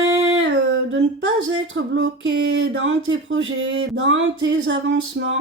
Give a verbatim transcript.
De ne pas être bloqué dans tes projets, dans tes avancements.